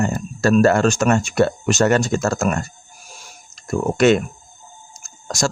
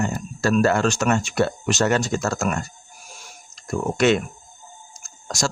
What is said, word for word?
dan tidak harus tengah juga, usahakan sekitar tengah. Tuh, oke.